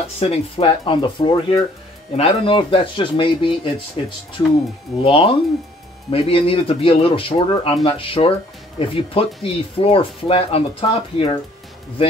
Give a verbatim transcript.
sitting flat on the floor here, and I don't know if that's just maybe it's it's too long. Maybe it needed to be a little shorter. I'm not sure. If you put the floor flat on the top here, then